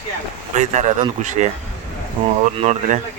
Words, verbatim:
ಬೈತಾರೆ, ಅದೊಂದು ಖುಷಿ. ಅವ್ರು ನೋಡಿದ್ರೆ